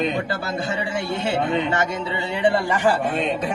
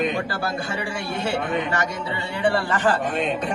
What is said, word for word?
కొట్ట బంగారుడనయ్యే నాగేంద్రుడి నీడలల్లా